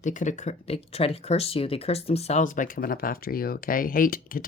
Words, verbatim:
They could have, they try to curse you. They curse themselves by coming up after you, okay? Hate